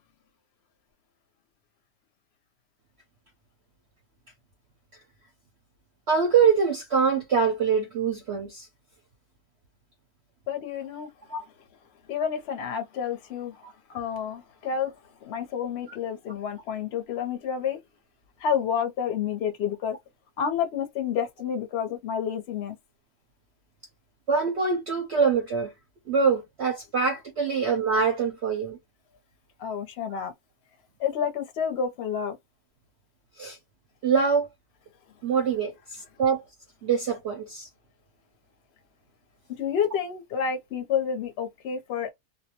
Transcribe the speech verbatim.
Algorithms can't calculate goosebumps. But you know, even if an app tells you, uh, tells my soulmate lives in one point two kilometer away, I'll walk there immediately because I'm not missing destiny because of my laziness. one point two kilometer. Bro, that's practically a marathon for you. Oh, shut up. It's like I'll still go for love. Love motivates, that disappoints. Do you think like people will be okay for